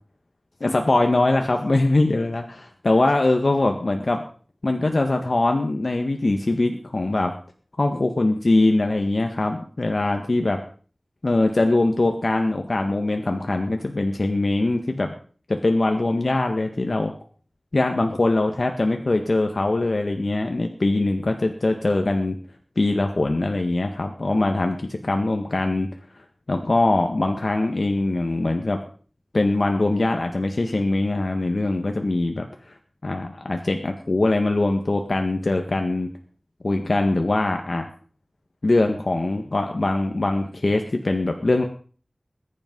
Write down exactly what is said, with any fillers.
แต่สปอยน้อยแล้วครับไม่ไม่เยอะแล้วแต่ว่าเออก็แบบเหมือนกับมันก็จะสะท้อนในวิถีชีวิตของแบบครอบครัวคนจีนอะไรอย่างเงี้ยครับเวลาที่แบบเออจะรวมตัวกันโอกาสโมเมนต์สำคัญก็จะเป็นเชงเม้งที่แบบจะเป็นวันรวมญาติเลยที่เราญาติบางคนเราแทบจะไม่เคยเจอเขาเลยอะไรเงี้ยในปีหนึ่งก็จะเจอเจอกันปีละหนอะไรเงี้ยครับก็มาทำกิจกรรมร่วมกัน แล้วก็บางครั้งเองอย่างเหมือนกับเป็นวันรวมญาติอาจจะไม่ใช่เชงเม้งนะครับในเรื่องก็จะมีแบบอ่าอาเจกอากูอะไรมารวมตัวกันเจอกันคุยกันหรือว่าอ่ะเรื่องของก็บางบางเคสที่เป็นแบบเรื่อง